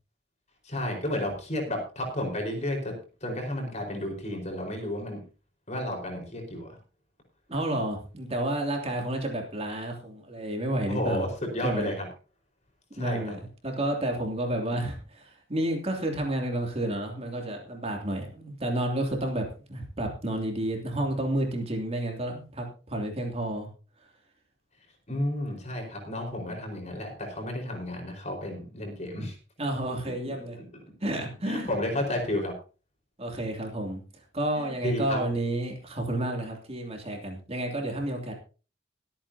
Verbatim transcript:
ใช่ก็เหมือนเราเครียดแบบทับถมไปเรื่อยๆจนจนกระทั่งมันกลายเป็นรูทีนจนเราไม่รู้ว่ามันว่าเรากำลังเครียดอยู่อะเอาเหรอแต่ว่าร่างกายคงน่าจะแบบล้าคงอะไรไม่ไหวโอ้โหหรือเปล่าสุดยอใช่ไหม ดไปเลยครับใช่นั่นแหละครับแล้วก็แต่ผมก็แบบว่านี่ก็คือทำงานในกลางคืนอะเนาะมันก็จะลำบากหน่อยแต่นอนก็คือต้องแบบปรับนอนดีๆห้องต้องมืดจริงๆไม่งั้นก็พักผ่อนไม่เพียงพออืมใช่ครับน้องผมก็ทำอย่างนั้นแหละแต่เขาไม่ได้ทำงานนะเขาเป็นเล่นเกม อ้าวโอเคเยี่ยมเลย ผมเลยเข้าใจฟิลครับโอเคครับผมก็ยังไงดีครับก็วันนี้ขอบคุณมากนะครับที่มาแชร์กันยังไงก็เดี๋ยวถ้ามีโอกาส